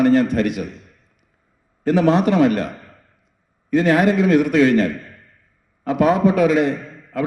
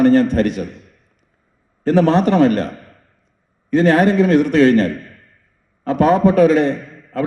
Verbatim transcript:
ആണ് ഞാൻ ധരിച്ചത്. എന്ന് മാത്രമല്ല, ഇതിനെ ആരെങ്കിലും എതിർത്ത് കഴിഞ്ഞാൽ ആ പാവപ്പെട്ടവരുടെ